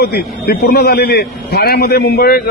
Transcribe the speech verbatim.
होती ती पूर्ण झालेली आहे. ठाण्यामध्ये मुंबई